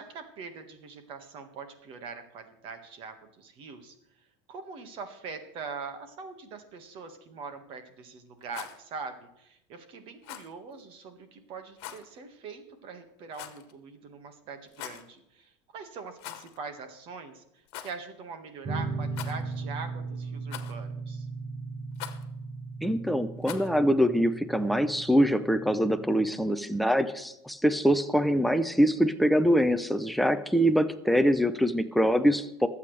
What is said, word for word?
que a perda de vegetação pode piorar a qualidade de água dos rios, como isso afeta a saúde das pessoas que moram perto desses lugares, sabe? Eu fiquei bem curioso sobre o que pode ter- ser feito para recuperar um rio poluído numa cidade grande. Quais são as principais ações que ajudam a melhorar a qualidade de água dos rios urbanos? Então, quando a água do rio fica mais suja por causa da poluição das cidades, as pessoas correm mais risco de pegar doenças, já que bactérias e outros micróbios